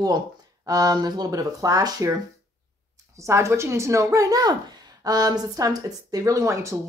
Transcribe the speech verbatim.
Cool. Um, there's a little bit of a clash here. So Sag, what you need to know right now um, is it's time to, it's, they really want you to